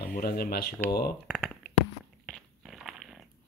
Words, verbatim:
물 한 잔 마시고